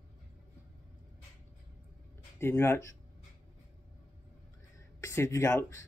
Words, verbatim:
des nuages. Puis c'est du gaz.